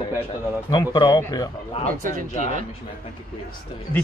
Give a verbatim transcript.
Non proprio. Non sei gentile? Mi ci mette anche questo.